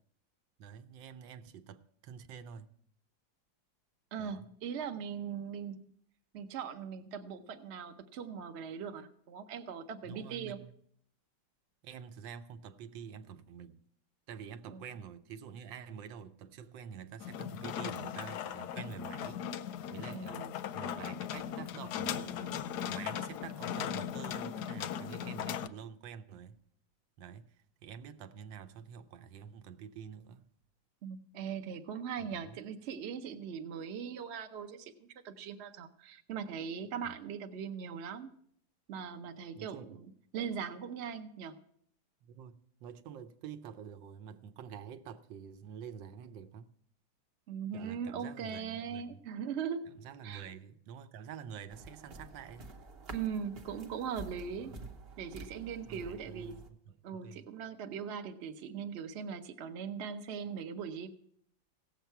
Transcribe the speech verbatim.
Đấy, như em em chỉ tập thân trên thôi. Đấy. Ờ, ý là mình mình mình chọn mình tập bộ phận nào tập trung vào cái đấy được à, đúng không? Em có tập với Đúng rồi, pê tê không? mình em thực ra em không tập pê tê, em tập của mình. Tại vì em tập Ừ. quen rồi, thí dụ như ai mới đầu tập chưa quen thì người ta sẽ có pê tê để người ta ờ, quen về máy. Với lại ờ, một là cái cách tác động của máy nó sẽ tác động lên đầu tư như thế nào, còn như em thì em tập lâu em quen rồi ấy. Đấy, thì em biết tập như nào cho hiệu quả thì em không cần pê tê nữa. Ừ. Ê, thế cũng hay nhờ. Chị, với chị ý, chị thì mới yoga thôi chứ chị cũng chưa tập gym bao giờ, nhưng mà thấy các bạn đi tập gym nhiều lắm, mà mà thấy Nói kiểu chung lên dáng cũng nhanh nhở. đúng rồi, nói chung là cứ đi tập là được rồi, mà con gái tập thì lên dáng ấy đẹp lắm. Ừ, Kiểu là cảm giác ok. là người người cảm giác là người đúng rồi, cảm giác là người nó sẽ săn chắc lại ấy. Ừ, cũng cũng hợp lý. Để chị sẽ nghiên Con cứu, gái tại vì thì ừ, ok. chị cũng đang tập yoga, để để chị nghiên cứu xem là chị có nên đan xen mấy cái buổi gym.